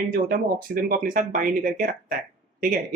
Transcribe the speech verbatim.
जो होता है वो ऑक्सीजन को अपने साथ बाइंड करके रखता है, ठीक है।